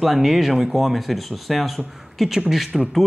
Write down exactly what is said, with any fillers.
planejam um e-commerce de sucesso, que tipo de estrutura